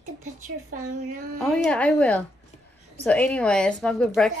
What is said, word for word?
To put your phone on. Oh yeah, I will. So anyways, mom, good breakfast.